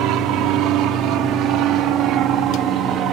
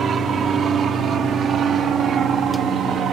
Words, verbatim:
(no speech)